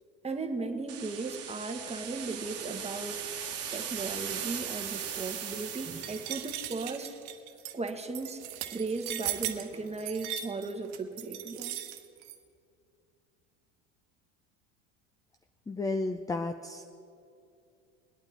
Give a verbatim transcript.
And in many ways, our current debates about technology and responsibility echo the first questions raised by the mechanized horrors of the Great War. Well, that's